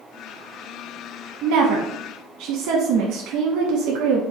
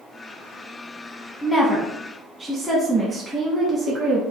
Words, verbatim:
Never. She said some extremely disagreeable